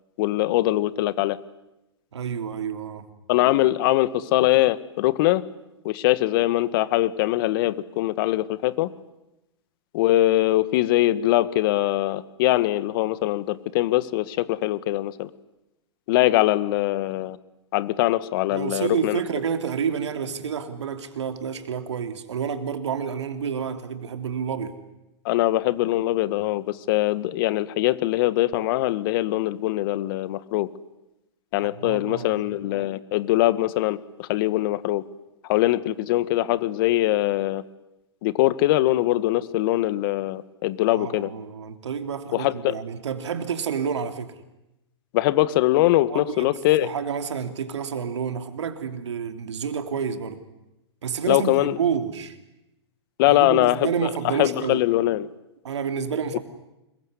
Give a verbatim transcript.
والاوضه اللي قلت لك عليها. ايوه ايوه. انا عامل عامل في الصاله ايه ركنه، والشاشه زي ما انت حابب تعملها اللي هي بتكون متعلقه في الحيطه، و- وفي زي دولاب كده، يعني اللي هو مثلا ضربتين بس بس شكله حلو كده مثلا، لايق على ال على البتاع نفسه، على انا وصلت الركن نفسه. الفكره كده تقريبا يعني، بس كده خد بالك شكلها تلاقي شكلها كويس. الوانك برضو عامل الوان بيضه بقى، انت اكيد بتحب اللون الابيض. انا بحب اللون الابيض اه، بس ض- يعني الحاجات اللي هي ضايفها معاها اللي هي اللون البني ده المحروق، يعني الط- مثلا اه. ال- الدولاب مثلا بخليه بني محروق، حوالين التلفزيون كده حاطط زي آه، ديكور كده لونه برضه نفس اللون ال- الدولاب وكده. اه انت ليك بقى في الحاجات اللي وحتى يعني، انت بتحب تكسر اللون على فكره. بحب اكسر اللون، وفي برضه نفس يعني الوقت في ايه، حاجه مثلا تكسر اللون، خد بالك ال- الذوق ده كويس برضه، بس في ناس لو ما كمان، بتحبوش. لا يعني لا انا انا بالنسبه احب لي ما افضلوش احب اخلي قوي. اللونين. انا بالنسبه لي مف...